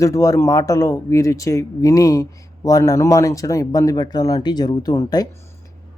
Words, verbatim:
ఎదుటివారి మాటలో వీరిచే విని వారిని అనుమానించడం, ఇబ్బంది పెట్టడం లాంటివి జరుగుతూ ఉంటాయి.